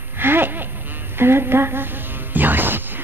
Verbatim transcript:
はい、あなた。よし。